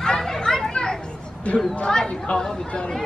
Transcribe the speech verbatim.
I'm first. Dude, it's not like you call him, it's not